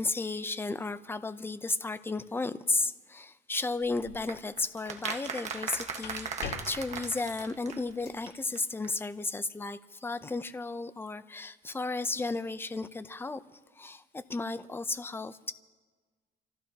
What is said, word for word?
Sensation are probably the starting points, showing the benefits for biodiversity, tourism, and even ecosystem services like flood control or forest generation could help. It might also help